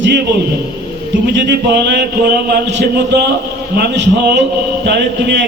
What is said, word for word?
জি বলবেন তুমি যদি বলে করা মানুষের মতো মানুষ হও তাহলে তুমি